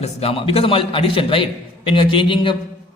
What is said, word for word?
plus gamma because of addition, right? When you are changing a